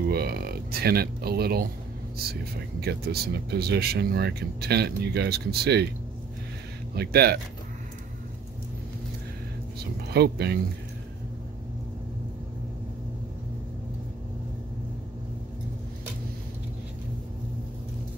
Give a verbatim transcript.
Uh, tin it a little. Let's see if I can get this in a position where I can tin it and you guys can see like that. So I'm hoping